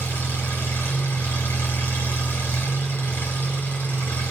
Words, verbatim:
(no speech)